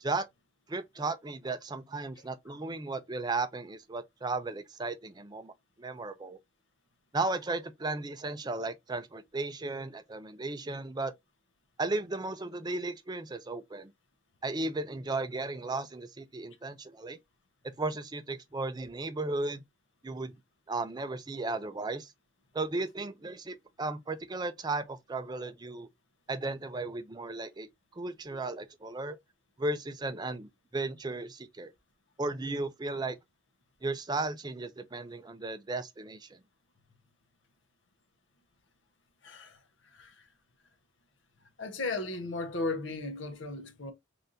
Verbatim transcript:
That trip taught me that sometimes not knowing what will happen is what travel exciting and mom- memorable. Now I try to plan the essential like transportation, accommodation, but I leave the most of the daily experiences open. I even enjoy getting lost in the city intentionally. It forces you to explore the neighborhood you would um, never see otherwise. So do you think there's a um, particular type of traveler you identify with more like a cultural explorer versus an adventure seeker? Or do you feel like your style changes depending on the destination? I'd say I lean more toward being a cultural explorer.